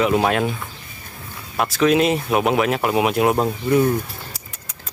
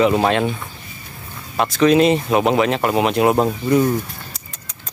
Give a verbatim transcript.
Lumayan patsku ini lubang banyak kalau mau mancing lubang. Bro.